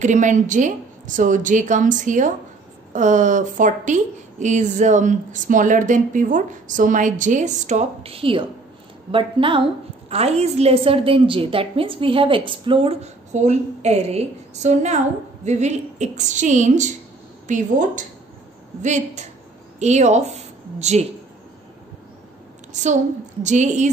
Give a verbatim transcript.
increment j. So j comes here. Uh, forty is um, smaller than pivot, so my j stopped here. But now I is lesser than j, that means we have explored whole array. So now we will exchange pivot with a of j. So j is